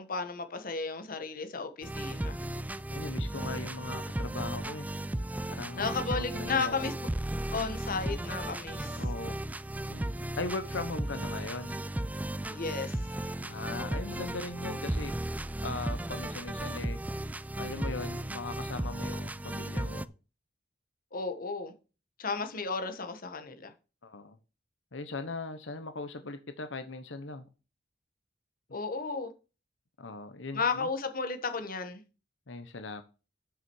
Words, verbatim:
paano mapasaya yung sarili sa opisina. Miss ko nga yung mga trabaho ko. Nakakabalik, nakakamiss on-site, nakakamiss. Oo. Ay, work from home ka na ngayon? Yes. Ah, ay, maganda rin yun kasi uh, pag minsan eh, alam mo yun, makakasama mo yung pamilya mo. Oo, oo. Tsaka mas may oras ako sa kanila. Oo. Ay, sana, sana makausap ulit kita kahit minsan lang. Oo. Oo, yun. Makakausap mo ulit ako niyan. Ay, salamat.